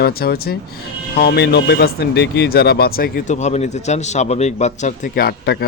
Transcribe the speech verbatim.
বাচ্চা হয়েছে। হাওমি নব্বই পার্সেন্ট ডেকি যারা বাছাইকৃতভাবে নিতে চান স্বাভাবিক বাচ্চার থেকে আট টাকা